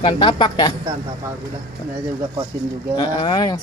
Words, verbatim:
Bukan tapak ya? Bukan tapak, udah. Ada juga kosin juga. Uh, yang